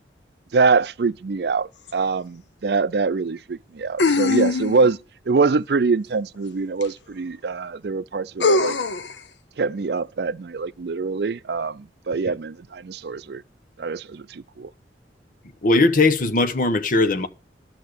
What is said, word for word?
That freaked me out. Um, that that really freaked me out. So yes, it was it was a pretty intense movie, and it was pretty. Uh, there were parts of it that like kept me up at night, like literally. Um, but yeah, man, the dinosaurs were dinosaurs were too cool. Well, your taste was much more mature than